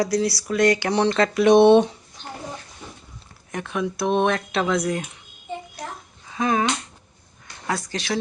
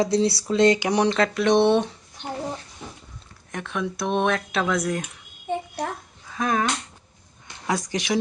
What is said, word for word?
দিন স্কুলে কেমন কাটলো? ভালো। এখন তো একটা বাজে। একটা? হ্যাঁ, আজকে শনি